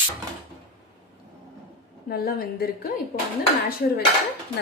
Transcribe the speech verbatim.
நல்லா வெந்திருக்கு. இப்போ வந்து மேஷர் வச்சு